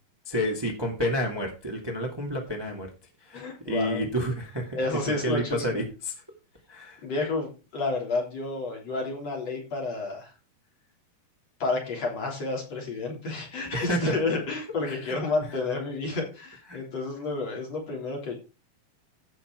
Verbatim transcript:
Sí, sí, con pena de muerte. El que no la cumpla, pena de muerte. ¿Y Wow. tú? ¿Y Eso sí tú es qué ley muchísimo. pasarías? Viejo, la verdad, yo, yo haría una ley para, para que jamás seas presidente, este, porque quiero mantener mi vida. Entonces, lo- es lo primero que